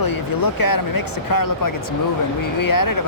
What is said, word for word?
If you look at him, it makes the car look like it's moving. We, we added about